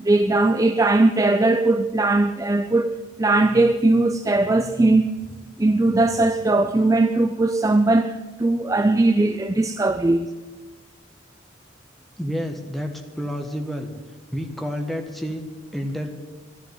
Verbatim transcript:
breakdown. A time traveler could plant uh, could plant a few staples hint into the such document to push someone to early re- discovery. Yes, that's plausible. We call that change